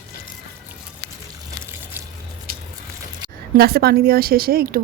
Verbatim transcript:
গাছে পানি দেওয়া শেষে একটু